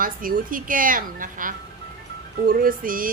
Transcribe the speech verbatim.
สิวที่แก้มนะคะปู่ฤาษี